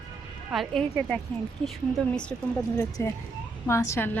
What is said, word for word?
আর এই যে দেখেন কি সুন্দর মিষ্টি কুমড়া ধরেছে, মাশাআল্লাহ।